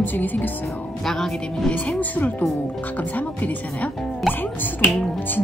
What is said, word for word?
증이 생겼어요. 나가게 되면 이제 생수를 또 가끔 사 먹게 되잖아요. 이 생수도 진짜